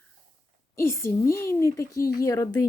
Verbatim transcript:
І сімейний такий є, родинний.